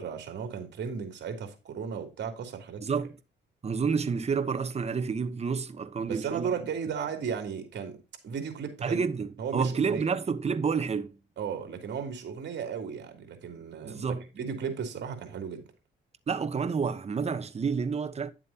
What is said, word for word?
عشان هو كان ترندنج ساعتها في الكورونا وبتاع، كسر حاجات كتير. بالظبط. ما اظنش ان في رابر اصلا عرف يجيب نص الارقام دي بس انا دورك بسهوله. جاي ده عادي يعني، كان فيديو كليب عادي حلو. جدا، هو هو مش الكليب اغنيه. نفسه، الكليب هو الحلو. اه لكن هو مش اغنيه قوي يعني، لكن لكن بالظبط. فيديو كليب الصراحه كان حلو جدا. لا وكمان هو عامه عشان ليه، لان هو تراك